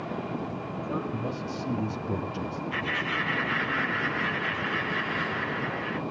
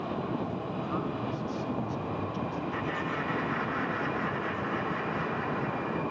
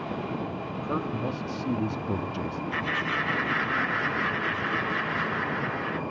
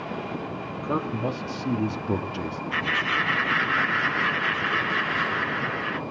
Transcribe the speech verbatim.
Kirk must see this book, Jason.